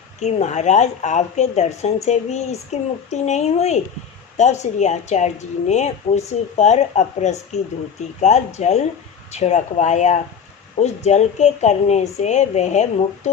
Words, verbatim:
कि महाराज आपके दर्शन से भी इसकी मुक्ति नहीं हुई। तब श्री आचार्य जी ने उस पर अपरस की धोती का जल छिड़कवाया। उस जल के करने से वह मुक्त